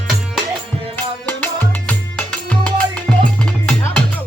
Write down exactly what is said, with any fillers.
(no speech)